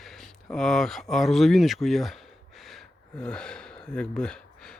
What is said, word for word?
А, а розовіночку я якби